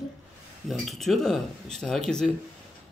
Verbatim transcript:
Yani tutuyor da işte herkesi